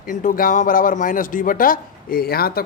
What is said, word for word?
Into gamma बराबर minus D बटा ए। यहाँ तक